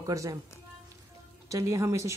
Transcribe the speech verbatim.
कर जैम। चलिए हम इसे